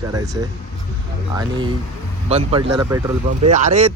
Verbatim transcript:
करायचंय आणि बंद पडलेला पेट्रोल पंप आहे. अरे